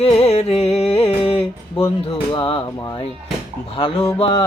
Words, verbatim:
রে বন্ধু আমায় ভালোবাসা